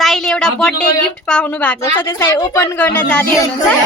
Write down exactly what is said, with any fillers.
ताईले एउटा birthday gift पाउनु भएको छ, त्यसलाई ओपन गर्न जाँदै हुनुहुन्छ।